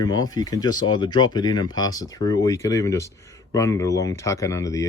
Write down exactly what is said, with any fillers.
off, you can just either drop it in and pass it through, or you can even just run it along, tuck it under the